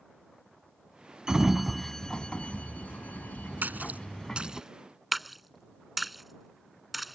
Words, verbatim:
(no speech)